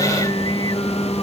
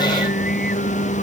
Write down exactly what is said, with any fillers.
(no speech)